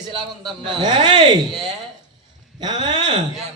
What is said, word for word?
ఎలా ఉందమ్మా?